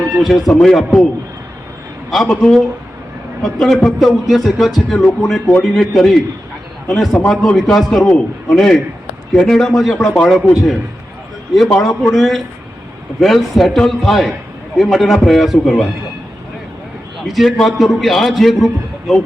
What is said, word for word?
સમય આપવો, આ બધું ફક્ત ને ફક્ત ઉદ્દેશ એક જ છે કે લોકોને કોઓર્ડિનેટ કરી અને સમાજનો વિકાસ કરવો. અને કેનેડામાં જે આપણા બાળકો છે એ બાળકોને વેલ સેટલ થાય એ માટેના પ્રયાસો કરવા. બીજી એક વાત કરું કે આ જે ગ્રુપ